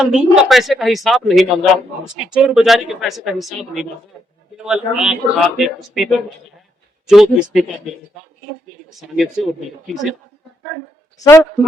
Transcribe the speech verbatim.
लूट का पैसे का हिसाब नहीं बन रहा, उसकी चोर बाजारी के पैसे का हिसाब नहीं बन रहा। केवल आप एक स्पीकर जो स्पीकर से और से सर